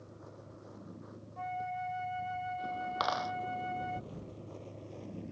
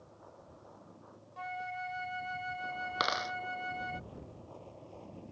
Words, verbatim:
(no speech)